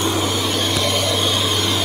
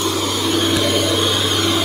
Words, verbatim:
(no speech)